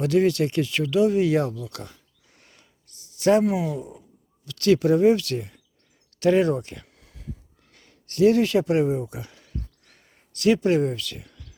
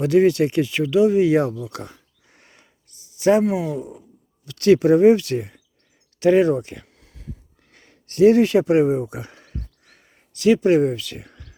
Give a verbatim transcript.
Подивіться, які чудові яблука. Цьому, в цій прививці три роки. Слідуюча прививка. Ці прививці